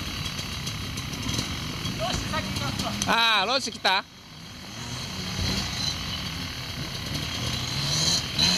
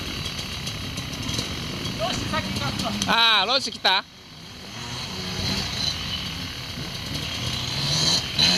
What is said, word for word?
ああ、ロッシュ来た。